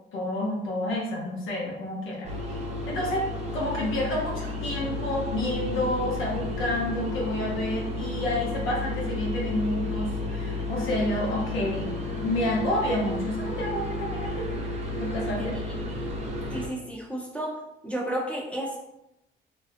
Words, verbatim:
todos, todas esas, no sé, como quiera. Entonces, como que pierdo mucho tiempo viendo, o sea, buscando qué voy a ver y ahí se pasan que si veinte minutos, o sea, yo, ok, me agobia mucho, ¿eso no te agobia también a ti? ¿De casualidad? Sí, sí, sí, justo yo creo que es